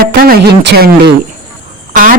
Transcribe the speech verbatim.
వహించండి.